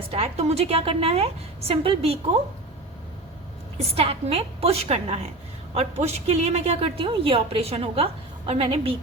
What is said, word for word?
stack, तो मुझे क्या करना है, सिंपल बी को स्टैक में पुश करना है, और पुश के लिए मैं क्या करती हूँ, ये ऑपरेशन होगा और मैंने बी